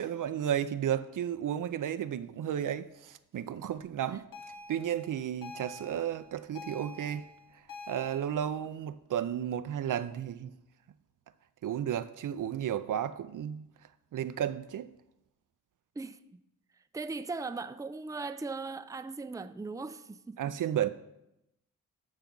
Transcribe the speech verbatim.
với mọi người thì được, chứ uống mấy cái đấy thì mình cũng hơi ấy, mình cũng không thích lắm. Tuy nhiên thì trà sữa các thứ thì ok. Ờ, lâu lâu một tuần một hai lần thì thì uống được, chứ uống nhiều quá cũng lên cân chết. Thế thì chắc là bạn cũng ờ, chưa ăn xiên bẩn đúng không? À, xiên bẩn